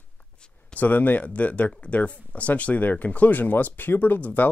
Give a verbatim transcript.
So then they, they're, they're essentially their conclusion was pubertal development